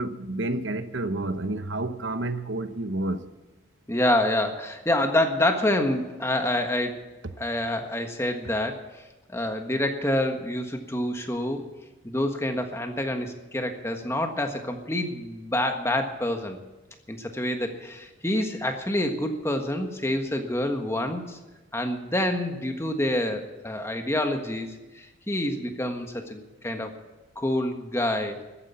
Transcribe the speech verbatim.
Ben character was. I mean, how calm and cold he was. Yeah, yeah, yeah. That that's why I'm, I, I I I I said that uh, director used to show those kind of antagonist characters not as a complete bad bad person, in such a way that he's actually a good person, saves a girl once, and then due to their uh, ideologies, he's become such a kind of cold guy,